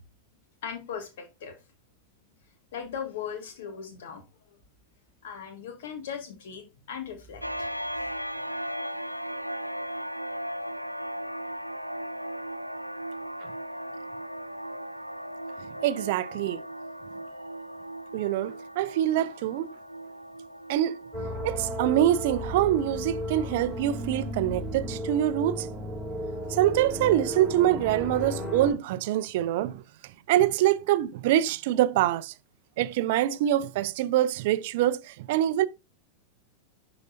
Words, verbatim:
and perspective. Like the world slows down and you can just breathe and reflect. Exactly. You know, I feel that too. And it's amazing how music can help you feel connected to your roots. Sometimes I listen to my grandmother's old bhajans, you know, and it's like a bridge to the past. It reminds me of festivals, rituals, and even